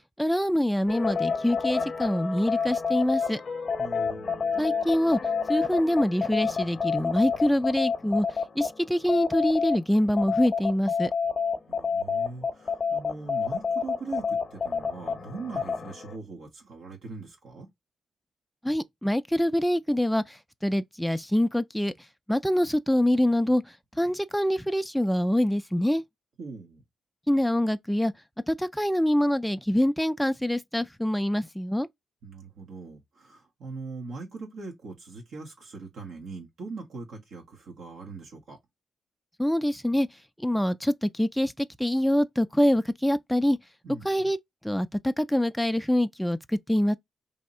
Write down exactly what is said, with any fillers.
アラームやメモで休憩時間を見える化しています。うん。最近は数分でもリフレッシュできるマイクロブレイクを意識的に取り入れる現場も増えています。へえ。あの、マイクロブレイクってのは、どんなリフレッシュ方法が使われてるんですか？はい、マイクロブレイクではストレッチや深呼吸、窓の外を見るなど短時間リフレッシュが多いですね。ほう。好きな音楽や温かい飲み物で気分転換するスタッフもいますよ。なるほど。あの、マイクロブレイクを続けやすくするために、どんな声かけや工夫があるんでしょうか？そうですね。今ちょっと休憩してきていいよと声を掛け合ったり、おうん。かえりと温かく迎える雰囲気を作っています。